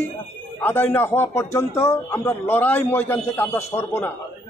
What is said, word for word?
আদায় না হওয়া পর্যন্ত আমরা লড়াই ময়দান থেকে আমরা সরব না।